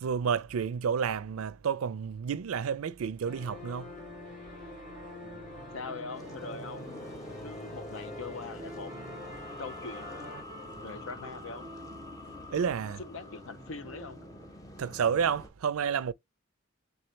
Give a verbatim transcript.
vừa mệt chuyện chỗ làm mà tôi còn dính lại thêm mấy chuyện chỗ đi học nữa không? Sao vậy không? Thôi rồi không? Một ngày trôi qua là một câu chuyện về drama phải không? Ý là xuất phát dựng thành phim đấy không? Thật sự đấy không? Hôm nay là một